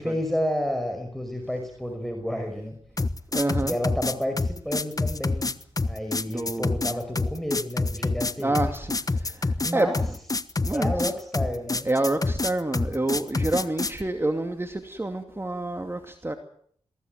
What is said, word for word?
Fez a... Inclusive participou do Veio Guarda, né? Uhum. Ela tava participando também. Aí do... o povo tava tudo com medo, né? Não cheguei a ser. Ah, sim. Mas é, é a Rockstar, né? É a Rockstar, mano. Eu, geralmente, eu não me decepciono com a Rockstar.